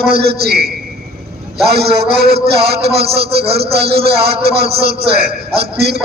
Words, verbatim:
या योगावरती आठ माणसाचं घर चाललेलं आहे, आठ माणसाचं आहे आणि तीन